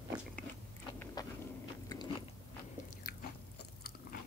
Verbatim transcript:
(no speech)